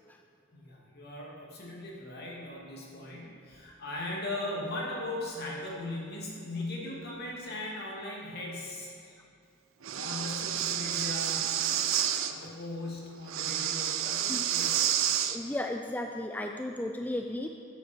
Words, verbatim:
Yeah, you are absolutely right on this point. And uh, what about cyberbullying? Means negative comments and online hits on the social media, on the post, on the video, that is fake. Yeah, exactly. I too totally agree.